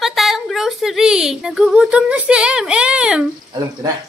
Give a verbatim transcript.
pa tayong grocery. Nagugutom na si M M. Alam ko na.